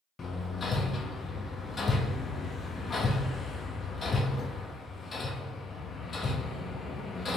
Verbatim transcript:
(no speech)